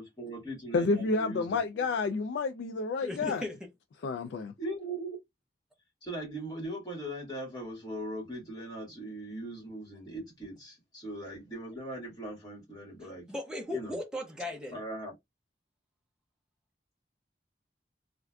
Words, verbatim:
Because if you have the mic guy, you might be the right guy. Sorry, I'm playing. So, like, the, the whole point of the entire fight was for Rock Lee to learn how to use moves in eight kids. So, like, there was never any plan for him to learn it. But, like, but wait, who, you know, who taught Guy then? Uh,